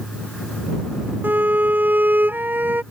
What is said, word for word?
(no speech)